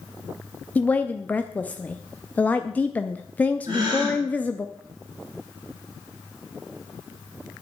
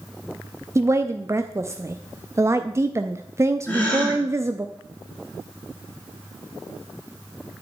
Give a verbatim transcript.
He waited breathlessly. The light deepened, things before invisible.